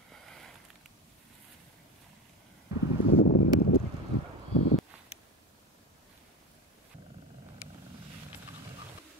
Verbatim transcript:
(no speech)